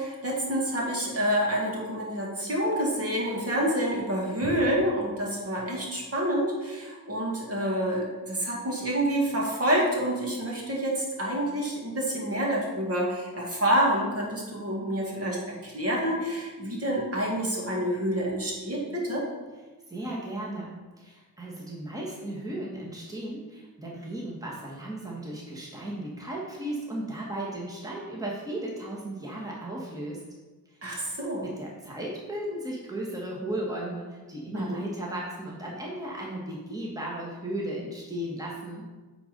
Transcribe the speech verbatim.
Letztens habe ich, äh, eine Dokumentation gesehen im Fernsehen über Höhlen und das war echt spannend und, äh, das hat mich irgendwie verfolgt und ich möchte jetzt eigentlich ein bisschen mehr darüber erfahren. Könntest du mir vielleicht erklären, wie denn eigentlich so eine Höhle entsteht, bitte? Sehr gerne. Also die meisten Höhen entstehen, wenn Regenwasser langsam durch Gestein wie Kalk fließt und dabei den Stein über viele tausend Jahre auflöst. Ach Mit so. der Zeit bilden sich größere Hohlräume, die immer Mhm. weiter wachsen und am Ende eine begehbare Höhle entstehen lassen.